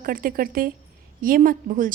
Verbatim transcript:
करते करते ये मत भूल